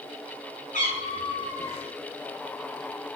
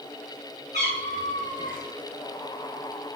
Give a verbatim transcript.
(no speech)